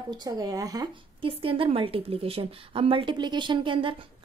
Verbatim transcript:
पूछा गया है किसके अंदर, मल्टीप्लीकेशन। अब मल्टीप्लीकेशन के अंदर